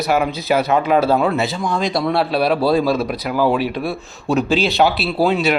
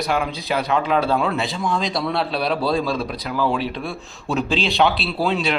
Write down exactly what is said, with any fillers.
ஆரம்பித்து ஷார்ட்டில் ஆடுதாங்களோ நிஜமாகவே தமிழ்நாட்டில் வேறு போதை மருந்து பிரச்சனைலாம் ஓடிட்டுருக்கு. ஒரு பெரிய ஷாக்கிங் கோயின்சிடன்ஸ்